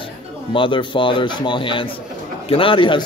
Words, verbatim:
Mother, father, small hands. Gennady has